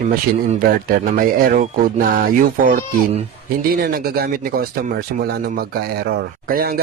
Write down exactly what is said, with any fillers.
machine inverter na may error code na U fourteen, hindi na nagagamit ni customer simula nung magka-error. Kaya ang